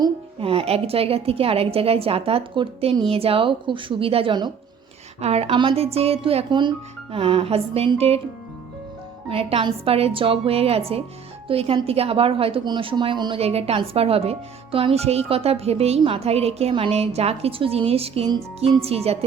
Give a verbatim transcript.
এক জায়গা থেকে আরেক জায়গায় যাতায়াত করতে নিয়ে যাওয়াও খুব সুবিধাজনক। আর আমাদের যেহেতু এখন হাজব্যান্ডের মানে ট্রান্সফারের জব হয়ে গেছে, তো এখান থেকে আবার হয়তো কোনো সময় অন্য জায়গায় ট্রান্সফার হবে, তো আমি সেই কথা ভেবেই মাথায় রেখে মানে যা কিছু জিনিস কিন কিনছি যাতে